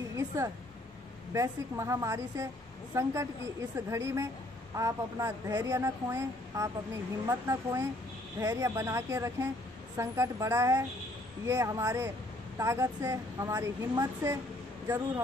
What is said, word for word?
इस वैश्विक महामारी से, संकट की इस घड़ी में आप अपना धैर्य न खोएं, आप अपनी हिम्मत न खोएं, धैर्य बना के रखें। संकट बड़ा है, ये हमारे ताकत से, हमारी हिम्मत से जरूर